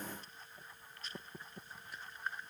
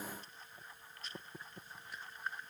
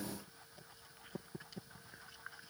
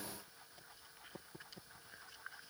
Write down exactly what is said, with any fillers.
(no speech)